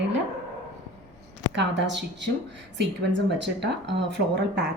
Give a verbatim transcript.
കാതാ സ്റ്റിച്ചും സീക്വൻസും വെച്ചിട്ട് floral pattern